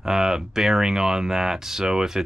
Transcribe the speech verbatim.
uh, bearing on that. So if it